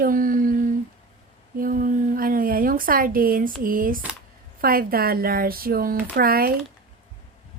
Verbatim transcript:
Yung yung ano yan, yung sardines is five dollars. Yung fry